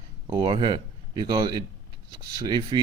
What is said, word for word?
over here, because it if we